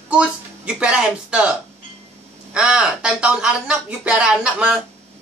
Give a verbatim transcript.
Kus, you piara hamster. Ah, time tahun anak, you piara anak mah.